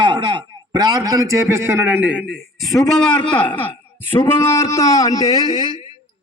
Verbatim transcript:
ప్రార్థన చేపిస్తున్నాడండి. శుభవార్త శుభవార్త అంటే